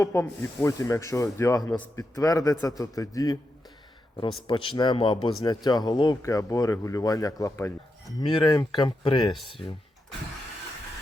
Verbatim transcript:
І потім, якщо діагноз підтвердиться, то тоді розпочнемо або зняття головки, або регулювання клапанів. Міряємо компресію.